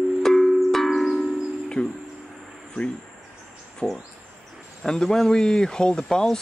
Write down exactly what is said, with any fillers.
two, three, four. And when we hold the pause,